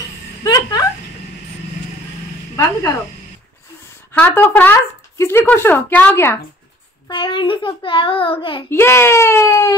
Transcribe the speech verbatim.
बंद करो। हाँ तो फ्रांस किस लिए खुश हो, क्या हो गया? फाइव हंड्रेड सब्सक्राइबर हो गए। ये